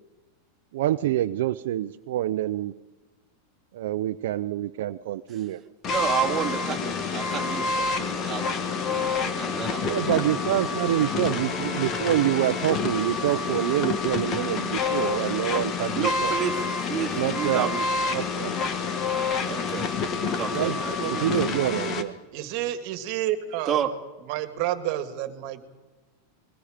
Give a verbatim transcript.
Once he exhausts his point, then uh, we can we can continue. No, I want the But you can't start himself before you were talking. You talked for nearly twenty minutes before, and no one had you talk. Please, not uh, You see, you see, uh, so, my brothers and my